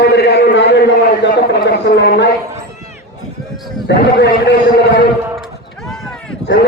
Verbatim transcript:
గారు నాగేంద్ర వారి జత ప్రదర్శనలో ఉన్నాయి. వెంకటేశ్వర గారు